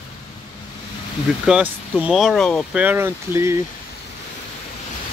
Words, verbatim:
because tomorrow apparently